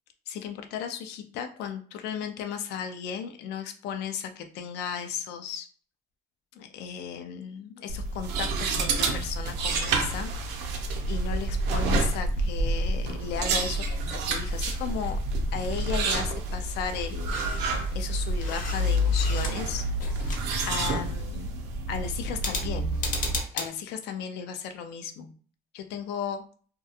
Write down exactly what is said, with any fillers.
Si le importara a su hijita, cuando tú realmente amas a alguien, no expones a que tenga esos, em, esos contactos con una persona como esa y no le expones a que le haga eso a tu hija, así como a ella le hace pasar el, eso sub y baja de emociones, a, a las hijas también, a las hijas también les va a hacer lo mismo. Yo tengo